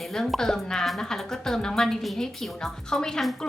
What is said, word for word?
ในเรื่องเติมน้ำนะคะแล้วก็เติมน้ำมันดีๆให้ผิวเนาะเขามีทั้งกลุ่ม